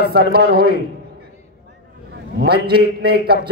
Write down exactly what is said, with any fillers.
सन्मान होईल म्हणजे इतने कब्जा